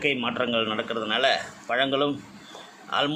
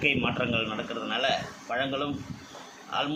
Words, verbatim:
மாற்றங்கள் நடக்கிறதுனால பழங்களும் ஆல்மோஸ்ட்